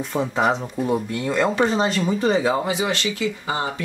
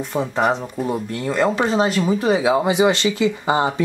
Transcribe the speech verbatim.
o fantasma com o lobinho. É um personagem muito legal, mas eu achei que a